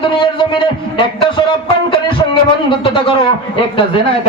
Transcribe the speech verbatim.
দুনিয়ার জমিনে একটা শরাব পানকারীর সঙ্গে বন্ধুত্বতা করো, একটা জিনা